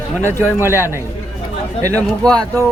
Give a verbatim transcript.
મને ચોય મળ્યા નહીં એટલે મૂકો આ તો